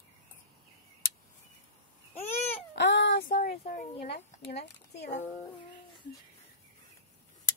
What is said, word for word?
Ah, sorry, sorry. You like? You like? See you like?